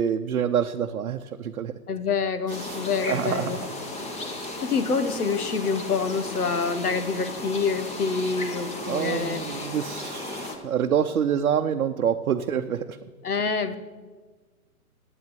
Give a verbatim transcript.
bisogna darsi da fare, tra È virgolette. vero, è vero, è vero. Tu ti ricordi se riuscivi un po', non so, a andare a divertirti oppure Uhm, a ridosso degli esami non troppo a dire il vero. Eh.